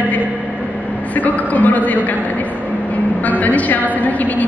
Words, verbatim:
すごく心強かったです。本当に幸せな日々に